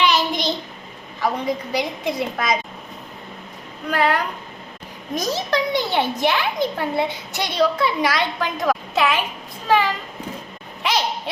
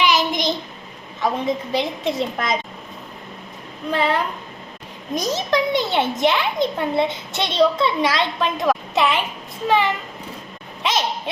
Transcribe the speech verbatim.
அவங்களுக்கு வெளுத்துறேன் பாரு. மேம் நீ பண்ணலையா? ஏன் நீ பண்ணல? சரி உட்கார், நாளைக்கு பண்ணிட்டு வா. Thanks ma'am.